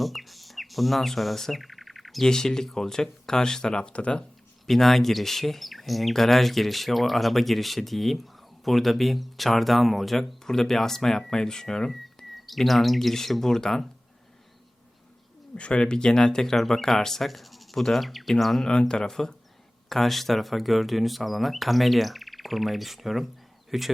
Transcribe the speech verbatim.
Bundan sonrası yeşillik olacak. Karşı tarafta da bina girişi, garaj girişi, o araba girişi diyeyim. Burada bir çardağım olacak. Burada bir asma yapmayı düşünüyorum. Binanın girişi buradan. Şöyle bir genel tekrar bakarsak bu da binanın ön tarafı. Karşı tarafa gördüğünüz alana kamelya kurmayı düşünüyorum.